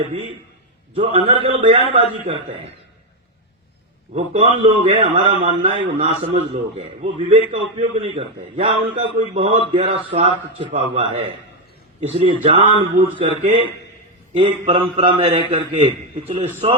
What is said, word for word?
भी जो अनर्गल बयानबाजी करते हैं वो कौन लोग हैं? हमारा मानना है वो नासमझ लोग हैं, वो विवेक का उपयोग नहीं करते या उनका कोई बहुत गहरा स्वार्थ छिपा हुआ है। इसलिए जानबूझ करके एक परंपरा में रह करके पिछले सौ